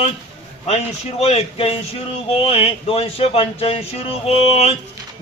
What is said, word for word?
ऐंशी रुपये एक्क्याऐंशी रुपये दोनशे पंच्याऐंशी रुपये